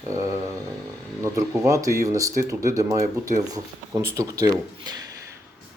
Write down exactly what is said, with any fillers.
надрукувати і внести туди, де має бути в конструктив.